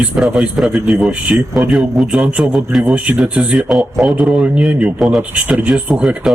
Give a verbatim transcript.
z Prawa i Sprawiedliwości podjął budzącą wątpliwości decyzję o odrolnieniu ponad czterdziestu hektarów